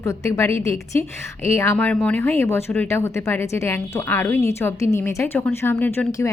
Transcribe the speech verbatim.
প্রত্যেকবারই দেখছি। এই আমার মনে হয় এবছর এটা হতে পারে যে র্যাঙ্ক তো আরোই নিচ অবধি নেমে যায় যখন সামনের জন কেউ